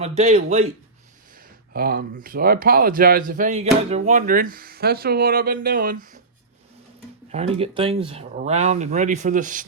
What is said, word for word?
a day late. Um, so I apologize if any of you guys are wondering. That's what I've been doing. Trying to get things around and ready for this